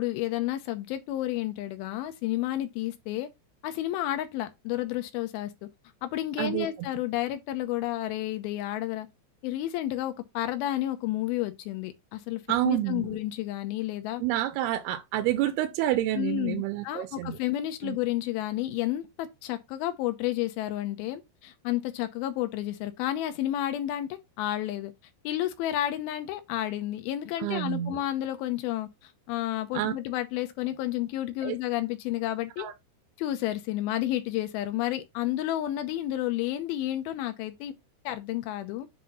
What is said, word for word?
ఇప్పుడు ఏదన్నా సబ్జెక్ట్ ఓరియెంటెడ్‌గా సినిమాని తీస్తే, ఆ సినిమా ఆడట్ల దురదృష్టవశాస్తు. అప్పుడు ఇంకేం అదే కదా! జేస్తారు డైరెక్టర్లు గూడా అరే! ఇది ఆడదురా రీసెంట్‌గా ఒక 'పరద' అని ఒక మూవీ వచ్చింది. అసలు ఫెమినిజం అవును. గురించి గాని లేదా నాకా అ అది గుర్తొచ్చే అడిగా నేను హ్మ్. మిమ్మల్ని ఆ ఆ! ఒక క్వెషన్. ఫెమినిస్ట్‌ల హ్మ్. గురించి గాని ఎంత చక్కగా పోర్ట్రే చేశారు అంటే, అంత చక్కగా పోర్ట్రే చేశారు. కానీ ఆ సినిమా ఆడిందా అంటే ఆడలేదు. 'టిల్లు స్క్వేర్' ఆడిందా అంటే ఆడింది. ఎందుకంటే అనుపమ ఆడింది. అందులో కొంచెం ఆహ్, పొట్టి ఆ! పొట్టి బట్టలేసుకొని కొంచెం క్యూట్ ఎస్ క్యూట్‌గా కనిపించింది కాబట్టి ఆ! చూసారు సినిమా. అది హిట్ చేశారు. మరి అందులో ఉన్నది ఇందులో లేనిది ఏంటో నాకైతే ఇప్పటికి అర్థం కాదు.